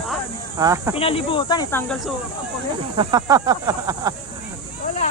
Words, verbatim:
Ah? Pinalibutan, itanggal so. Wala.